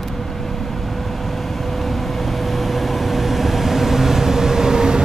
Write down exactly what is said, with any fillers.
(no speech)